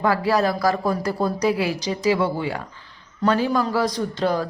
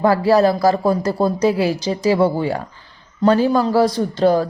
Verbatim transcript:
भाग्य अलंकार कोणते कोणते घ्यायचे ते बघूया. मणी मंगळसूत्र